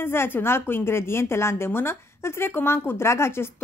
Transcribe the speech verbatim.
senzațional cu ingrediente la îndemână, îți recomand cu drag acest